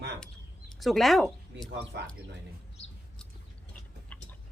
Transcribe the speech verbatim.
มากสุกแล้วมีความฝาดอยู่หน่อยนึง